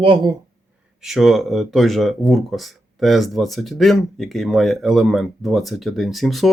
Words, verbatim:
увагу, що той же Wurkos Т С двадцять один, який має елемент двадцять один сімсот,